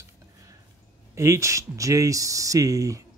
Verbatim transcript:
H J C